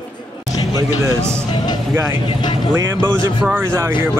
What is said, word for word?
Look at this. We got Lambos and Ferraris out here, but